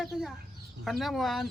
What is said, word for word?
คันยังวัน